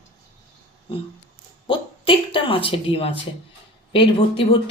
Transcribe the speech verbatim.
প্রত্যেকটা মাছে ডিম আছে, পেট ভর্তি ভর্তি